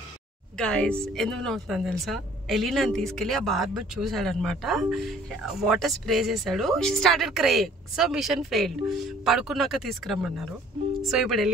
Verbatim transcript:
Guys ఎందుకు నవ్వుతున్నాను తెలుసా, ఎలీనాని తీసుకెళ్ళి ఆ బార్బర్ చూసాడు అనమాట, వాటర్ స్ప్రే చేశాడు, she started crying, so machine failed, పడుకున్నాక తీసుకురమ్మన్నారు. So ఇప్పుడు